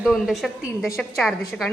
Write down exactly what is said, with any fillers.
दोन दशक, तीन दशक, चार दशक आणि